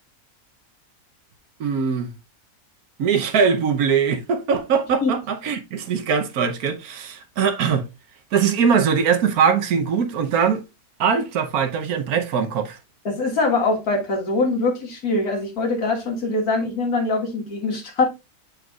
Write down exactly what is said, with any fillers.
Hm, Michael Bublé. Ist nicht ganz deutsch, gell? Das ist immer so. Die ersten Fragen sind gut und dann, alter Falter, habe ich ein Brett vorm Kopf. Das ist aber auch bei Personen wirklich schwierig. Also ich wollte gerade schon zu dir sagen, ich nehme dann, glaube ich, einen Gegenstand.